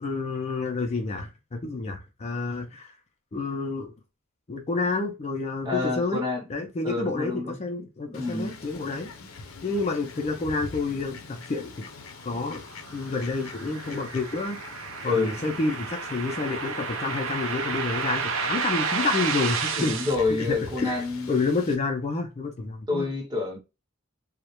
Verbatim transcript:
Ừm, rồi gì nhỉ? Là cái gì nhỉ? Ờ, ừm, Conan rồi uh, Vua Trò Ờ, Chơi Conan. đấy, thì những cái Ờ, đúng bộ rồi, đấy thì đúng có rồi. xem có xem hết Ừm. những bộ đấy. Nhưng mà thực ra Conan tôi đọc truyện thì có gần đây cũng không bật được nữa. Rồi xem phim thì chắc hình như xem được đến tập một trăm hai trăm nghìn nữa, còn bây giờ nó ra được tám trăm chín trăm nghìn rồi. Đúng rồi, ờ, Conan. Bởi vì nó mất thời gian quá, nó mất thời gian quá. Tôi tưởng